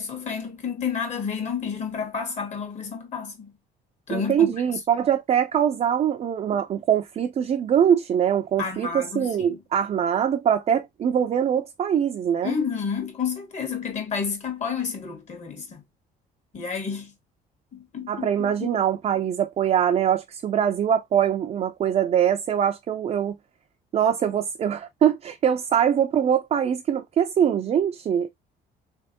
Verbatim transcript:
sofrendo porque não tem nada a ver e não pediram para passar pela opressão que passam. Então é muito Entendi. complexo. Pode até causar um, um- uma- um conflito gigante, né? Um conflito Armado, sim. assim armado para até envolvendo outros países, né? Uhum, com certeza, porque tem países que apoiam esse grupo terrorista. E aí? Dá para imaginar um país apoiar, né? Eu acho que se o Brasil apoia um- uma coisa dessa, eu acho que eu, eu nossa, eu vou, eu, eu saio e vou para um outro país que não, porque assim, gente,